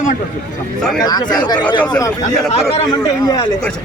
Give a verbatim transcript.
సహకారం అంటే ఏం చేయాలి?